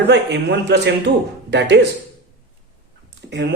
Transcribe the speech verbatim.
by m one plus m two, that is m one